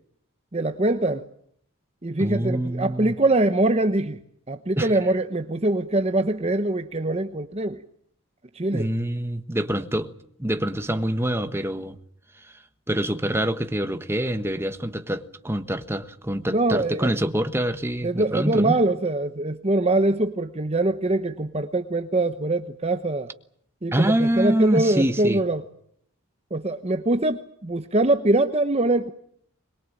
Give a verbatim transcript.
de la cuenta. Y fíjate, mm. aplico la de Morgan, dije. Aplico la de Morgan. Me puse a buscar, le vas a creer, güey, que no la encontré, güey. Al Chile. Mm, de pronto, de pronto está muy nueva, pero, pero súper raro que te bloqueen. Deberías contactar, contactar, contactarte no, con es, el soporte a ver si es, de pronto, es normal, ¿no? O sea, es, es normal eso porque ya no quieren que compartan cuentas fuera de tu casa. Y como ah, que están haciendo sí, sí. O sea, me puse a buscar la pirata, no la